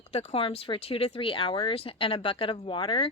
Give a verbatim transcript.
the corms for two to three hours in a bucket of water